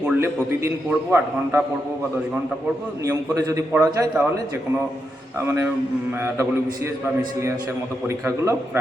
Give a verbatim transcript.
পড়লে প্রতিদিন পড়বো, আট ঘন্টা পড়বো বা দশ ঘন্টা পড়বো, নিয়ম করে যদি পড়া যায় তাহলে যে কোনো মানে ডব্লিউবিসিএস বা মিসেলিনিয়াসের মতো পরীক্ষাগুলো